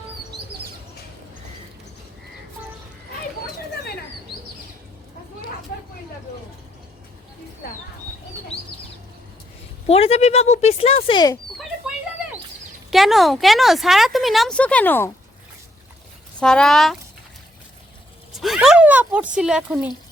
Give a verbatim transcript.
পড়ে যাবি বাবু, পিছলা আছে। কেন কেন সারা তুমি নামছো কেন? সারা পড়ছিল এখনই।